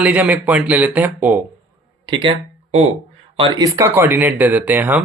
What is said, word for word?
लीजिए हम एक पॉइंट ले लेते हैं ओ, ठीक है, ओ, और इसका कोऑर्डिनेट दे देते हैं हम